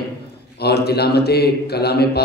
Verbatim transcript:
और तिलावत कलाम